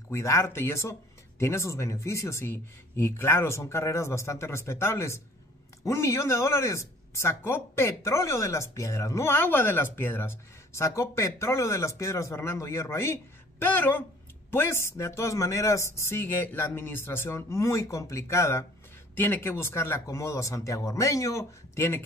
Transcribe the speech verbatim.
cuidarte y eso tiene sus beneficios y, y claro, son carreras bastante respetables. Un millón de dólares sacó petróleo de las piedras, no agua de las piedras. Sacó petróleo de las piedras Fernando Hierro ahí, pero pues de todas maneras sigue la administración muy complicada. Tiene que buscarle acomodo a Santiago Ormeño, tiene que